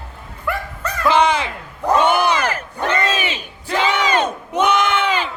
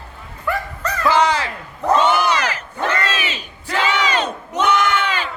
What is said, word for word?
Five, four, three, two, one.